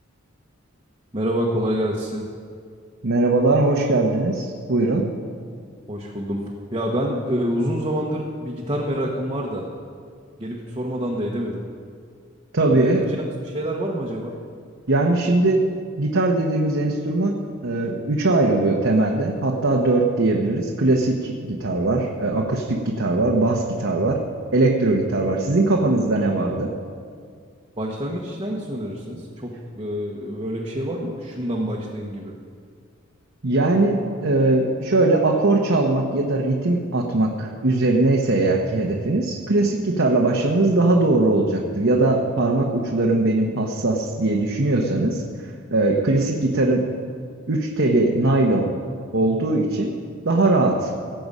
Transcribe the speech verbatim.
Merhaba, kolay gelsin. Merhabalar, hoş geldiniz. Buyurun. Hoş buldum. Ya ben e, uzun zamandır bir gitar merakım var da gelip sormadan da edemedim. Tabii. Önerebileceğiniz bir şeyler var mı acaba? Yani şimdi gitar dediğimiz enstrüman e, üçe ayrılıyor temelde. Hatta dört diyebiliriz. Klasik gitar var, e, akustik gitar var, bas gitar var, elektro gitar var. Sizin kafanızda ne vardı? Başlangıç için hangisini önerirsiniz? Çok e, öyle bir şey var mı? Şundan başlayın gibi. Yani e, şöyle akor çalmak ya da ritim atmak üzerineyse eğer ki hedefiniz, klasik gitarla başlamanız daha doğru olacaktır. Ya da parmak uçlarım benim hassas diye düşünüyorsanız, e, klasik gitarın üç teli naylon olduğu için daha rahat